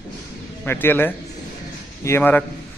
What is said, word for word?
Material है। ये हमारा